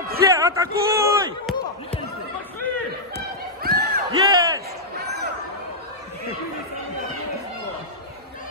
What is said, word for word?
Все, атакуй! Есть!